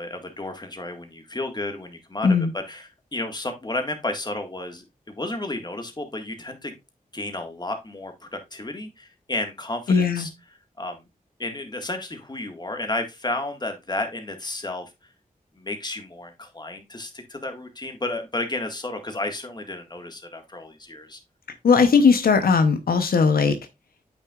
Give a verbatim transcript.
of endorphins, right? When you feel good, when you come out of it. Mhm. But you know, some what I meant by subtle was it wasn't really noticeable, but you tend to gain a lot more productivity and Yeah. confidence um, in, in essentially who you are. And I found that that in itself makes you more inclined to stick to that routine. But uh, but again, it's subtle because I certainly didn't notice it after all these years. Well, I think you start, um, also, like